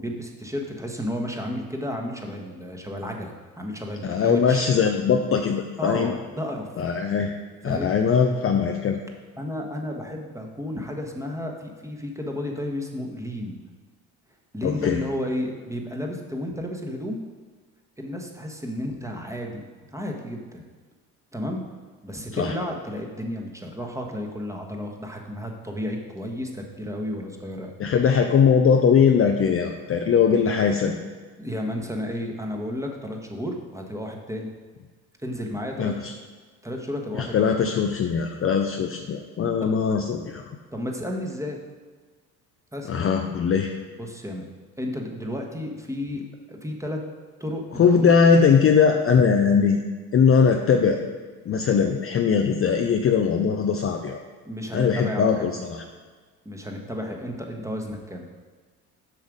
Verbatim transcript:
بيلبس التيشيرت تحس ان هو ماشي عامل كده، عامل شبه ال- شبه العجله، عامل شبه هاي الكاوتش. ماشي زي البطة كده، فاهم؟ اه ده قرف. هاي فايه، هاي ما بفهم هاي الكلام. انا انا بحب اكون حاجه اسمها في في في كده بودي تايب اسمه لين. لين ده اللي اوكي. هو ايه، بيبقى لابس وانت لابس الهدوم الناس تحس ان انت عادي، عادي جدا، تمام. بس صح. تقلع تلاقي الدنيا متشرحه، تلاقي كل عضله واخده حجمها الطبيعي كويس، لا كبيره قوي ولا صغيره قوي. يا اخي ده حيكون موضوع طويل، لكن يعني تعرف لي اقل حاجة سنة. يا من سنه ايه، انا بقول لك ثلاث شهور وهتبقى واحد تاني. انزل معايا ثلاث ثلاث شهور. ثلاث شهور هتبقى يا اخي واحد ثلاث تاني. شهور شنو يا اخي، ثلاث شهور شنو يا أخي؟ ما طب ما اصلا يا اخي. طب ما تسالني ازاي؟ اسهل. اها قول لي. بص يا مان، انت د- دلوقتي في في ثلاث طرق هو للتمرين. بداية كده أنا يعني إنه أنا أتبع مثلا حمية غذائية كده، الموضوع ده صعب يعني. مش أنا هنتبع يا بحب عم آكل حمية، صراحة. مش هنتبع حمية. انت انت وزنك كام؟